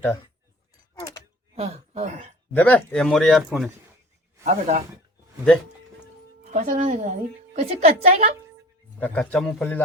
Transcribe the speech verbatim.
দেবে এ মোরে यार फोन आ बेटा दे कैसा ना दे कैसे कच्चा है का कच्चा मूंगफली